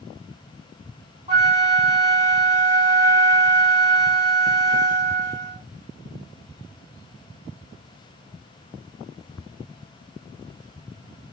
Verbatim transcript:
(no speech)